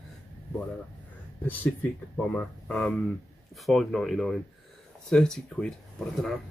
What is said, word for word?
whatever. Pacific Bomber, um, five ninety-nine, thirty quid, but I don't know.